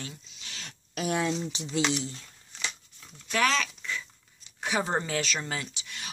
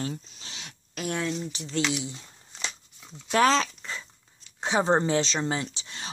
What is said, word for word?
and the back cover measurement